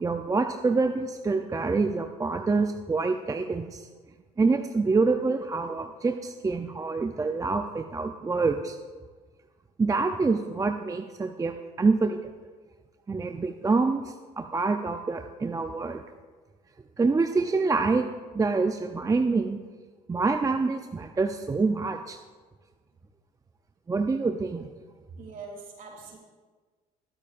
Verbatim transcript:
Your watch probably still carries your father's quiet guidance. And it's beautiful how objects can hold the love without words. That is what makes a gift unforgettable, and it becomes a part of your inner world. Conversation like this remind me why memories matter so much. What do you think? Yes, absolutely.